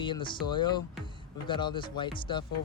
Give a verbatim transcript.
in the soil. We've got all this white stuff over